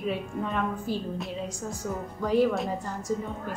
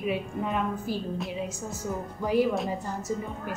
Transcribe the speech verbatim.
great नराम्रो fill हुने रहेछ सो वही भन्न चाहन्छु न